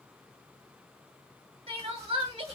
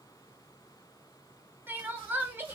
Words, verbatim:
They don't love me.